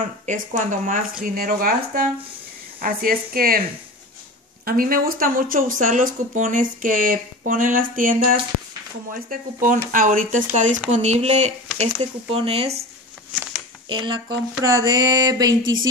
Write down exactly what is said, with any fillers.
es cuando más dinero gasta. Así es que a mí me gusta mucho usar los cupones que ponen las tiendas. Como este cupón ahorita está disponible, este cupón es en la compra de veinticinco.